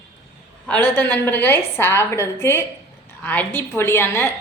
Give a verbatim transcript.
அவ்வளோதான் நண்பர்களே, சாப்பிட்றதுக்கு அடிப்பொலியான